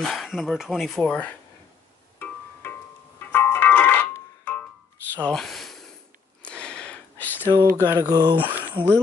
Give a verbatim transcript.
number twenty-four. So I still gotta go a little